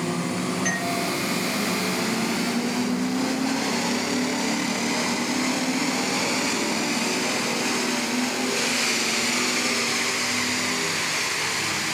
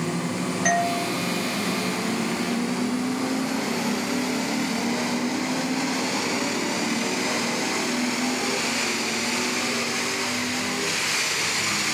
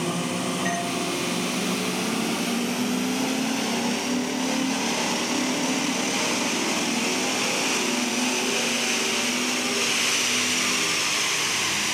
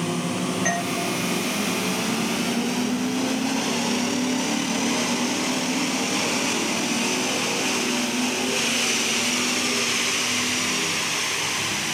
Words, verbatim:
(no speech)